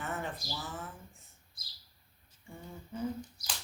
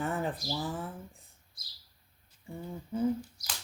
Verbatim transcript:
Nine of Wands. Mm-hmm.